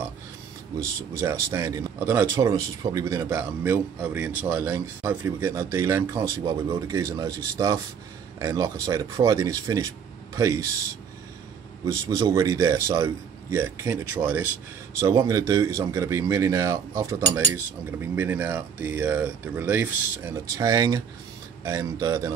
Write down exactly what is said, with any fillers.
was was outstanding. I don't know, tolerance was probably within about a mil over the entire length. Hopefully we'll get no D-Lam, can't see why we will. The geezer knows his stuff, and like I say, the pride in his finished piece was, was already there, so yeah, keen to try this. So what I'm going to do is I'm going to be milling out, after I've done these, I'm going to be milling out the, uh, the reliefs and the tang, and uh, then